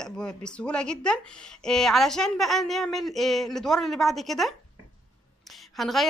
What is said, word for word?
بسهوله جدا. آه علشان بقى نعمل آه الادوار اللي بعد كده هنغير